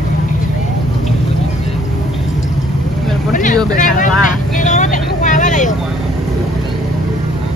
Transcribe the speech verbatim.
Mira, por aquí yo pensaba.